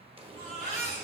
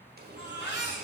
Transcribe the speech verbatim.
(no speech)